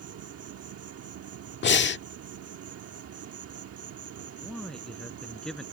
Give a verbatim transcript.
Why it has been given